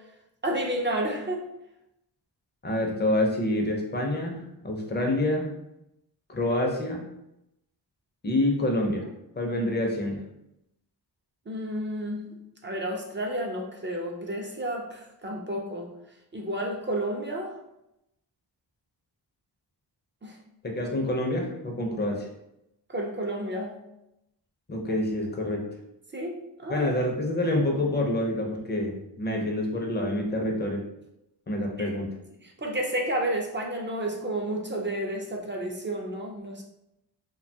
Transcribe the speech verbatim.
adivinar. A ver, te voy a decir España, Australia, Croacia y Colombia. ¿Cuál vendría siendo? Mm, a ver, Australia no creo. Grecia pf, tampoco. Igual Colombia. ¿Te quedas con Colombia o con Croacia? Con Colombia. Ok, sí, es correcto. ¿Sí? Bueno, Ah, esa respuesta salió un poco por lógica, porque me defiendes por el lado de mi territorio con esa sí, pregunta. sí. Porque sé que, a ver, España no es como mucho de, de esta tradición, ¿no? No es-